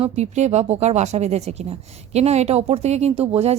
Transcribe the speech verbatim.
পিঁপড়ে বা পোকার বাসা বেঁধেছে কিনা, কেন এটা ওপর থেকে কিন্তু বোঝা